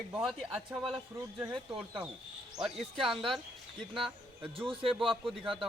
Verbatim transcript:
एक बहुत ही अच्छा वाला फ्रूट जो है तोड़ता हूँ और इसके अंदर कितना जूस है वो आपको दिखाता हूँ।